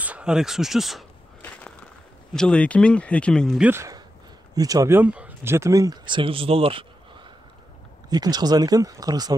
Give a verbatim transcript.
R X uch yuz. Жылы эки миң, эки миң бир, үч объем, жети миң сегиз жүз доллар. Экинчи кызан экен, Кыргызстан